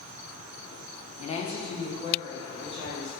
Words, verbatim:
In answer to your query, which I was